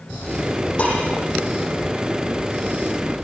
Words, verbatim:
(no speech)